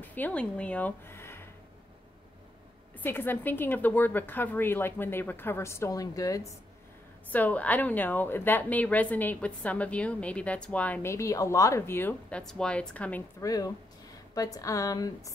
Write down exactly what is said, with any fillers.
feeling, Leo. See, because I'm thinking of the word recovery, like when they recover stolen goods. So I don't know, that may resonate with some of you. Maybe that's why, maybe a lot of you, that's why it's coming through. But um,